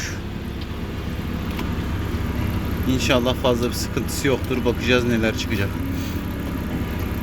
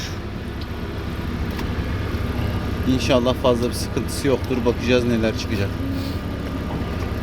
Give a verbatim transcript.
İnşallah fazla bir sıkıntısı yoktur. Bakacağız neler çıkacak.